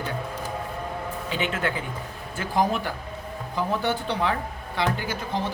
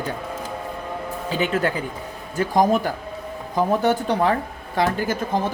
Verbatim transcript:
এটা একটু দেখা দিই যে ক্ষমতা ক্ষমতা হচ্ছে তোমার কারেন্টের ক্ষেত্রে ক্ষমতা